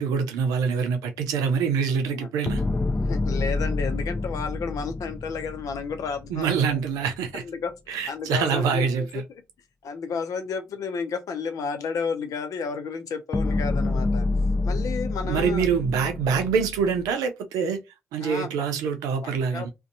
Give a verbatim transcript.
కొడుతున్న వాళ్ళని ఎవరైనా పట్టించారా మరి ఇన్విజిలేటర్‌కి ఎప్పుడైనా? లేదండి. ఎందుకంటే వాళ్ళు కూడా మనలాంటోళ్ళే కదా! మనం కూడా రాతున్నాం. మనలాంటోళ్ళా? అందుకోసం చాలా అందుకోసం అని బాగా చెప్పేసి చెప్పారు. అందుకోసం అని చెప్పి నేనింకా మళ్ళీ మాట్లాడేవాడిని కాదు. ఎవరి గురించి చెప్పేవాడిని కాదనమాట. మళ్ళీ మన మరి మీరు బ్యాక్ బ్యాక్ బెంచ్ స్టూడెంటా? లేకపోతే మంచి ఆ! క్లాస్‌లో పక్కా టాపర్‌లాగానా?